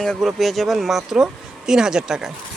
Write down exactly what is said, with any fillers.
লেহেঙ্গাগুলো পেয়ে যাবেন মাত্র তিন হাজার টাকায়।